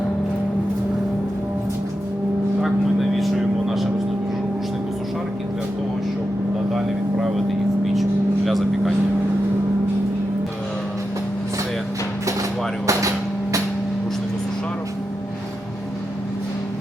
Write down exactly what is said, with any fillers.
Так ми навішуємо наші рушники-сушарки для того, щоб надалі відправити їх в піч для запікання. Це зварювання рушникосушарок